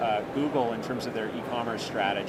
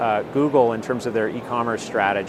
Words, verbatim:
uh, Google in terms of their e-commerce strategy.